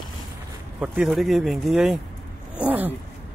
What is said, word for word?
पट्टी थोड़ी की भींगी गई।